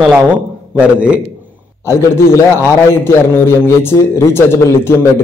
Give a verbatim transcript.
வருது. அதுக்கடுத்து இதில் ஆறாயிரத்தி அறநூறு எம்ஏஹெச் ரீசார்ஜபிள் லித்தியம் பேட்டரி